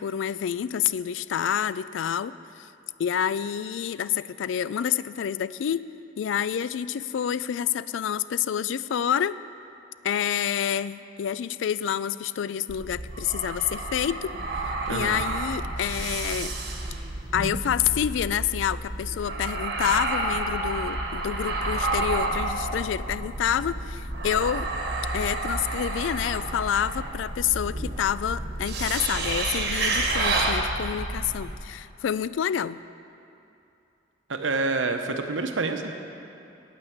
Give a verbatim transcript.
por um evento, assim, do estado e tal, e aí, da secretaria, uma das secretarias daqui, e aí a gente foi, fui recepcionar umas pessoas de fora, é, e a gente fez lá umas vistorias no lugar que precisava ser feito, e aí, é, aí eu fazia, servia, né, assim, ah, o que a pessoa perguntava, o membro do, do grupo exterior, estrangeiro perguntava, eu é, transcrevia, né, eu falava para a pessoa que estava é, interessada, aí eu servia de ponte, né, de comunicação. Foi muito legal. É, foi a tua primeira experiência?